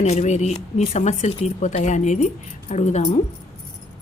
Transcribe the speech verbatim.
నెరవేరి నీ సమస్యలు తీరిపోతాయా అనేది అడుగుదాము.